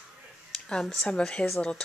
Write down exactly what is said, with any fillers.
um, some of his little